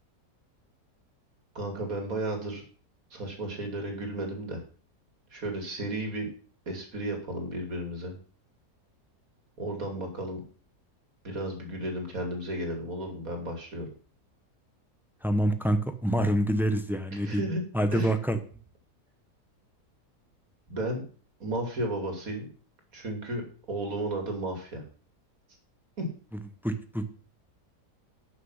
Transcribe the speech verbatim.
Kanka ben bayağıdır saçma şeylere gülmedim de. Şöyle seri bir espri yapalım birbirimize. Oradan bakalım. Biraz bir gülelim kendimize gelelim olur mu? Ben başlıyorum. Tamam kanka, umarım güleriz ya, ne diyeyim. Hadi bakalım. Ben mafya babasıyım. Çünkü oğlumun adı Mafya. Bu, bu, bu